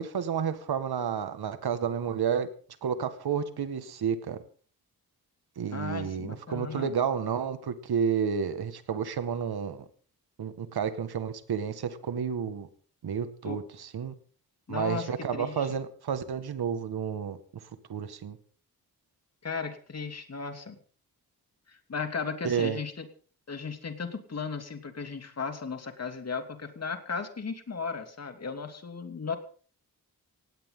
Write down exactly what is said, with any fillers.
de fazer uma reforma na, na casa da minha mulher de colocar forro de P V C, cara. Ah, isso é E não ficou muito bacana. legal, não, porque a gente acabou chamando um, um, um cara que não tinha muita experiência, aí ficou meio, meio Pô, torto, assim. Mas a gente nossa, vai que acabar triste. fazendo, fazendo de novo no, no futuro, assim. Cara, que triste, nossa. Mas acaba que assim, a gente É, tem, a gente tem tanto plano assim para que a gente faça a nossa casa ideal, porque afinal é a casa que a gente mora, sabe? É o nosso, no-